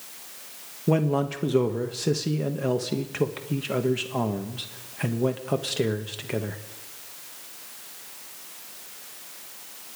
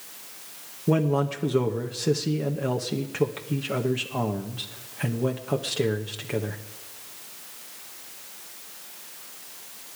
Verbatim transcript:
When lunch was over, Sissy and Elsie took each other's arms and went upstairs together.